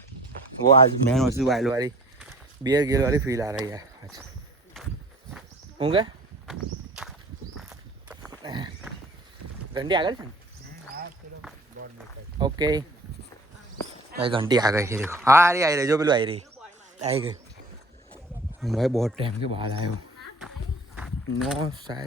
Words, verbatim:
वो आज मैन वस्तु वाइल्ड वाली बियर गिल वाली फील आ रही है आज। हूँ क्या घंटी आ गई है। ओके भाई घंटी आ गई है देखो। हाँ आ रही आई रही जो पेलू आई रही आई गई भाई। बहुत टाइम के बाद आए हो नो शायद